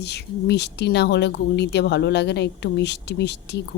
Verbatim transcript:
মিষ্টি না হলে ঘুগনিতে ভালো লাগে না, একটু মিষ্টি মিষ্টি